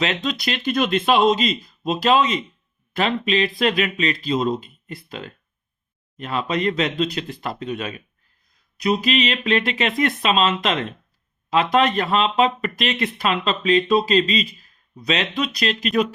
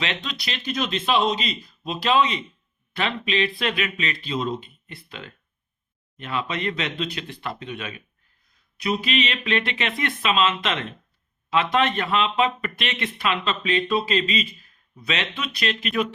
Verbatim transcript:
वैद्युत क्षेत्र की जो दिशा होगी वो क्या होगी, धन प्लेट से ऋण प्लेट की ओर होगी। इस तरह यहां पर ये वैद्युत क्षेत्र स्थापित हो जाएगा। चूंकि ये प्लेटें कैसी समांतर हैं, अतः यहां पर प्रत्येक स्थान पर प्लेटों के बीच वैद्युत क्षेत्र की जो